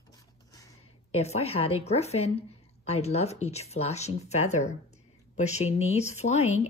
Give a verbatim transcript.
If I had a griffin, I'd love each flashing feather, but she needs flying